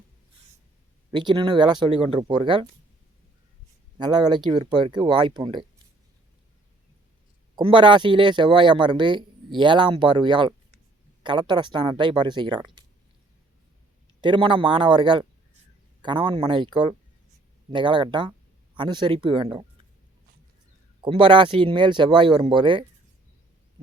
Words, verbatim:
விற்கணும்னு விலை சொல்லி கொண்டிருப்பவர்கள் நல்ல விலைக்கு விற்பதற்கு வாய்ப்புண்டு. கும்பராசியிலே செவ்வாய் அமர்ந்து ஏழாம் பார்வையால் கலத்திரஸ்தானத்தை பரிசுகிறார். திருமண மாணவர்கள் கணவன் மனைவிக்குள் இந்த காலகட்டம் அனுசரிப்பு வேண்டும். கும்பராசியின் மேல் செவ்வாய் வரும்போது